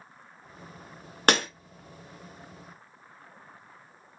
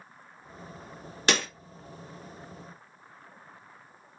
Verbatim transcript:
(no speech)